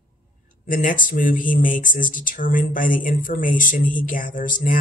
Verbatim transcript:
The next move he makes is determined by the information he gathers now.